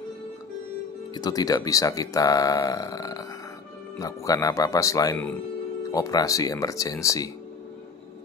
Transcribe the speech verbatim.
itu tidak bisa kita lakukan apa-apa selain operasi emergensi.